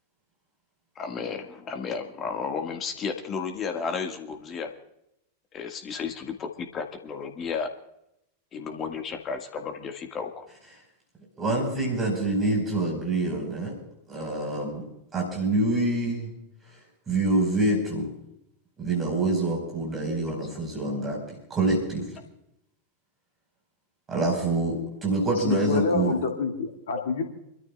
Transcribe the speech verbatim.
ame wamemsikia teknolojia anayozungumzia. E, sijui saizi tulipofika teknolojia imemwonyesha kazi kama tujafika huko. One thing that we need to agree on, eh? um, atujui vyuo vyetu vina uwezo wa kudaili wanafunzi wangapi collectively. Alafu tumekuwa tunaweza ku